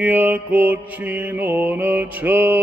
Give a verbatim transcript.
Jako čino na čas.